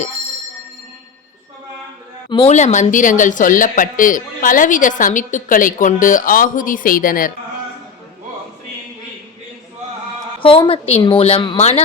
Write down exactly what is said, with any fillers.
மூல மந்திரங்கள் சொல்லப்பட்டு பலவித சமித்துக்களை கொண்டு ஆகுதி செய்தனர். ஹோமத்தின் மூலம் மன